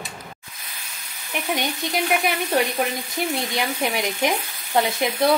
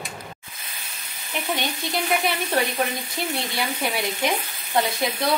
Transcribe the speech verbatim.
এখানে চিকেনটাকে আমি তৈরি করে নিচ্ছি মিডিয়াম ফ্লেমে রেখে, তাহলে সেদ্ধ